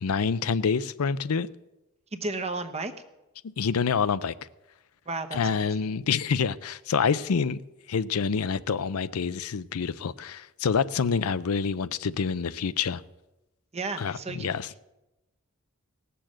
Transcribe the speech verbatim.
nine, ten days for him to do it. He did it all on bike? He, he done it all on bike. Wow. That's and yeah, so I seen his journey and I thought, oh my days, this is beautiful. So that's something I really wanted to do in the future. Yeah. Uh, so you, yes.